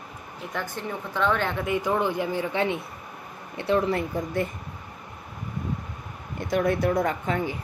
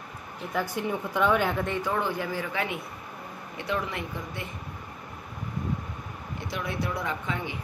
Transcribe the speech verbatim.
ये तक सिन्नू खतरा हो रहा कदे तोड़ हो जाए मेरे का नहीं, ये तोड़ नहीं कर दे, ये तोड़ो ही तोड़ो रखांगे।